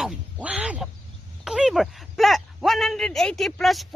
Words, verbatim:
Wow, clever. one hundred eighty plus